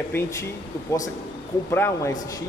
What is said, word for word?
De repente eu possa comprar uma S X